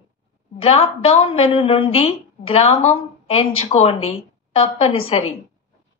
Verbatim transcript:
Drop down menu నుండి గ్రామం ఎంచుకోండి తప్పనిసరి.